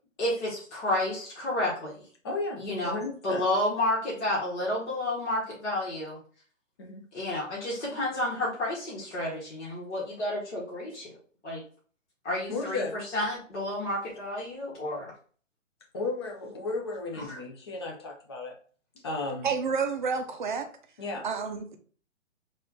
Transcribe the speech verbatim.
if it's priced correctly, oh yeah, you know, one hundred percent. Below market value, a little below market value, mm-hmm. you know, it just depends on her pricing strategy and what you got her to agree to. Like, are you three percent below market value, or we're where we're where we need to be? She and I have talked about it. Um, hey, real, real quick. Yeah. Um,